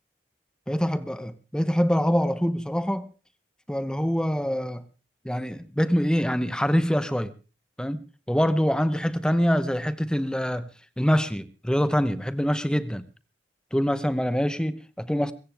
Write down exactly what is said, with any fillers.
بقيت احب بقيت احب العبها على طول بصراحه. فاللي هو يعني بقيت م- ايه يعني حريف فيها شويه، فاهم. وبرضو عندي حته تانية زي حته ال- المشي، رياضه تانية بحب المشي جدا. طول مثلا ما انا ماشي، طول مثلا